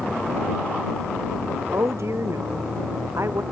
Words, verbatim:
Oh dear no. I would